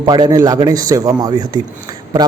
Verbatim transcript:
પાડ્યાને લાગણી સેવવામાં આવી હતી।